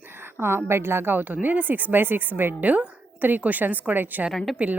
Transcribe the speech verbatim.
Bed లాగా అవుతుంది. ఇది six by six bed, three cushions కూడా ఇచ్చారు, అంటే పిల్లో